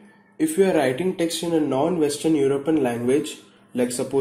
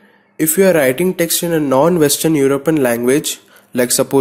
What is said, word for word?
If you are writing text in a non-Western European language, like suppose